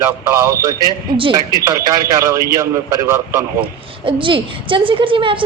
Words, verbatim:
खड़ा हो सके ताकि सरकार का रवैया में परिवर्तन हो। जी चंद्रशेखर जी, मैं आपसे